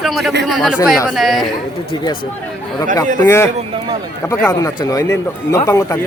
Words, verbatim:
Marcel Las, itu juga sih. Orang kapungnya, kapag kahapon natin no, ini nopang utang.